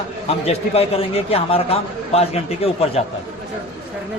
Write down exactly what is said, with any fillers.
हम जस्टिफाई करेंगे कि हमारा काम पाँच घंटे के ऊपर जाता है।